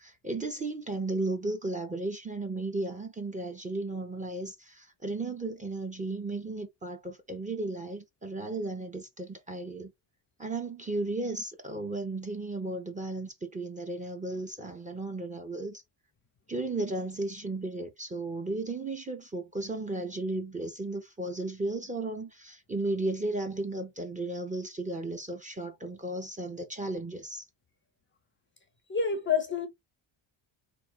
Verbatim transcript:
At the same time, the global collaboration and media can gradually normalize renewable energy, making it part of everyday life rather than a distant ideal. And I'm curious uh, when thinking about the balance between the renewables and the non renewables during the transition period. So, do you think we should focus on gradually replacing the fossil fuels or on immediately ramping up the renewables regardless of short term costs and the challenges? Yeah, I personally